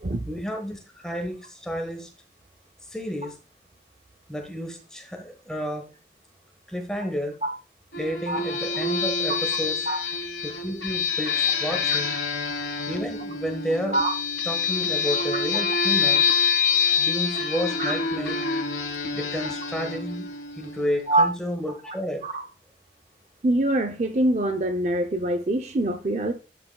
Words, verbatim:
We have this highly stylized series that use ch- uh, cliffhanger editing at the end of episodes to keep you binge watching even when they are talking about a real human being's worst nightmare. It turns tragedy into a consumable product. You are hitting on the narrativization of reality.